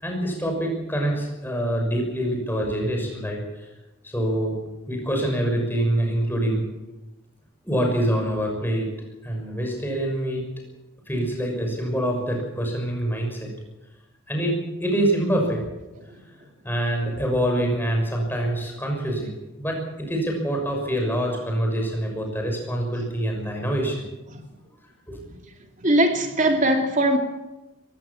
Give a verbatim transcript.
And this topic connects uh, deeply with our generation, right? So we question everything, including what is on our plate, and vegetarian meat feels like a symbol of that questioning mindset. And it, it is imperfect and evolving and sometimes confusing, but it is a part of a large conversation about the responsibility and the innovation. Let's step back for